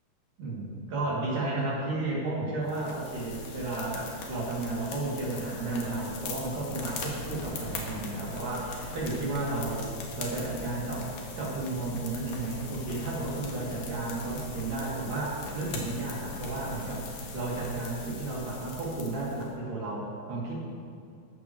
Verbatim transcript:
อืมก็ดีใจนะครับที่เพราะผมเชื่อว่าโอเคเวลาแบบเราทำงานเราต้องเจอปัญหามากมายเพราะว่ามันก็คงมาทุกทุกสัปดาห์นะครับแต่ว่าก็อยู่ที่ว่าเราเราจะจัดการกับกับมุมมองตรงนั้นยังไงบางทีถ้าเราเราจัดการเราทำได้แต่ว่าเรื่องนี้ยากเพราะว่าเราจัดการสิ่งที่เราสามารถควบคุมได้เป็นหลักในตัวเราลองคิด